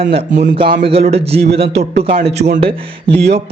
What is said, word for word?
എന്ന് മുൻഗാമികളുടെ ജീവിതം തൊട്ടു കാണിച്ചുകൊണ്ട് ലിയോ